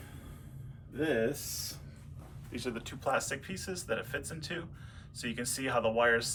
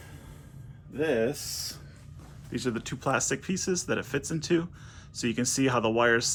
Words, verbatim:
This, these are the two plastic pieces that it fits into. So you can see how the wires